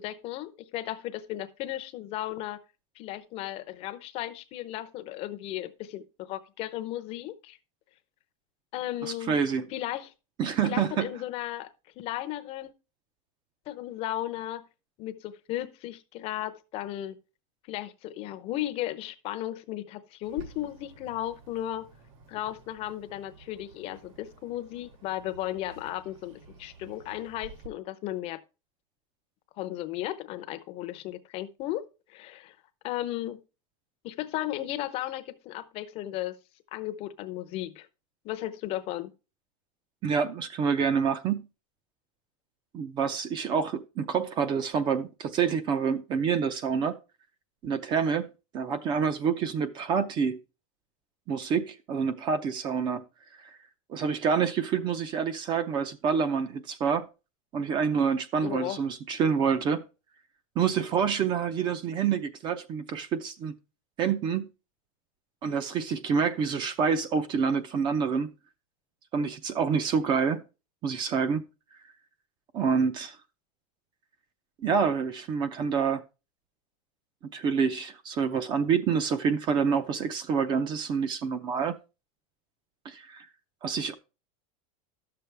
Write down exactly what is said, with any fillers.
decken. Ich wäre dafür, dass wir in der finnischen Sauna vielleicht mal Rammstein spielen lassen oder irgendwie ein bisschen rockigere Musik. Ähm, das ist crazy. Vielleicht, vielleicht in so einer kleineren Sauna mit so vierzig Grad dann vielleicht so eher ruhige Entspannungs-Meditationsmusik laufen. Nur draußen haben wir dann natürlich eher so Disco-Musik, weil wir wollen ja am Abend so ein bisschen die Stimmung einheizen und dass man mehr konsumiert an alkoholischen Getränken. Ähm, ich würde sagen, in jeder Sauna gibt es ein abwechselndes Angebot an Musik. Was hältst du davon? Ja, das können wir gerne machen. Was ich auch im Kopf hatte, das war bei, tatsächlich mal bei, bei mir in der Sauna, in der Therme, da hatten wir einmal so wirklich so eine Partymusik, also eine Partysauna. Das habe ich gar nicht gefühlt, muss ich ehrlich sagen, weil es Ballermann-Hits war und ich eigentlich nur entspannen oh. wollte, so ein bisschen chillen wollte. Du musst dir vorstellen, da hat jeder so in die Hände geklatscht mit den verschwitzten Händen und hast richtig gemerkt, wie so Schweiß auf dir landet von anderen. Das fand ich jetzt auch nicht so geil, muss ich sagen. Und ja, ich finde, man kann da natürlich so etwas anbieten. Das ist auf jeden Fall dann auch was Extravagantes und nicht so normal. Was ich